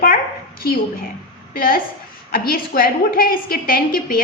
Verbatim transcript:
पर क्यूब है, प्लस अब ये स्क्वायर रूट है, इसके टेन के पेयर